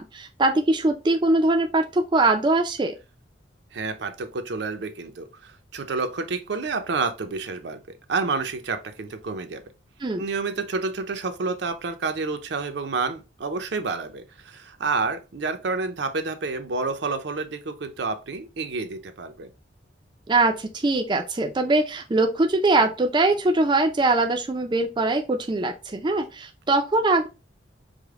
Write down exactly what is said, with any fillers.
তাতে কি সত্যিই কোনো ধরনের পার্থক্য আদৌ আসে? হ্যাঁ, পার্থক্য চলে আসবে কিন্তু। ছোট লক্ষ্য ঠিক করলে আপনার আত্মবিশ্বাস বাড়বে। আর মানসিক চাপটা কিন্তু কমে যাবে। হুম। নিয়মিত ছোট, ছোট সফলতা আপনার কাজের উৎসাহ এবং মান অবশ্যই বাড়াবে। আর যার কারণে ধাপে, ধাপে বড় ফলাফলের দিকেও কিন্তু আপনি এগিয়ে দিতে পারবেন। আচ্ছা ঠিক আছে। তবে লক্ষ্য যদি এতটাই ছোট হয় যে আলাদা সময় বের করাই কঠিন লাগছে, হ্যাঁ? তখন